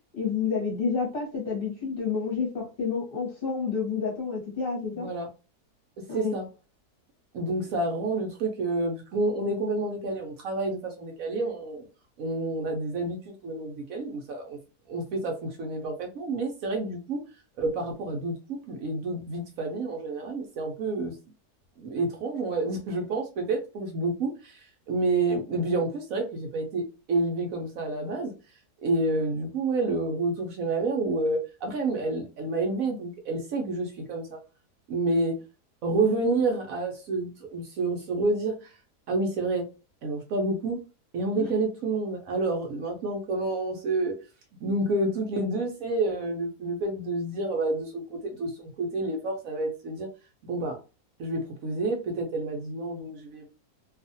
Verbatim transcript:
Et vous n'avez déjà pas cette habitude de manger forcément ensemble, de vous attendre, et cetera, c'est ça? Voilà, c'est ouais. ça. Donc ça rend le truc, euh, parce qu'on on est complètement décalé, on travaille de façon décalée, on, on a des habitudes complètement décalées, donc ça, on, on fait ça fonctionner parfaitement, mais c'est vrai que du coup, euh, par rapport à d'autres couples et d'autres vies de famille en général, c'est un peu étrange, on va dire, je pense, peut-être, pour beaucoup. Mais et puis en plus, c'est vrai que j'ai pas été élevée comme ça à la base. Et euh, du coup, ouais, le retour chez ma mère, où, euh, après, elle, elle m'a élevée, donc elle sait que je suis comme ça. Mais revenir à se, se, se redire, ah oui, c'est vrai, elle mange pas beaucoup, et en décalé de tout le monde. Alors, maintenant, comment on se... Donc, euh, toutes les deux, c'est euh, le, le fait de se dire, bah, de son côté, de son côté, l'effort, ça va être de se dire, bon, bah, je vais proposer, peut-être elle m'a dit non, donc je vais